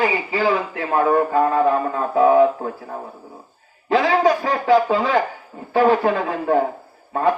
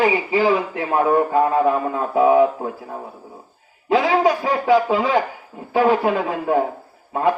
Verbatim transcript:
ಕೇಳುವಂತೆ ಮಾಡೋ ಕಾರಣ ರಾಮನಾಥ ವಚನ ಬರೆದರು. ಎದರಿಂದ ಶ್ರೇಷ್ಠ ಆಯ್ತು ಅಂದ್ರೆ ಹಿತವಚನದಿಂದ.